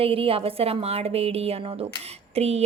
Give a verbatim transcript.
ಇರಿ ಅವಸರ ಮಾಡಬೇಡಿ ಅನ್ನೋದು. ತ್ರೀ